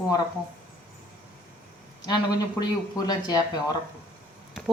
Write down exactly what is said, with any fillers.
உரப்பும் நான் கொஞ்சம் புளி உப்புலாம் சேர்ப்பேன் உரப்பு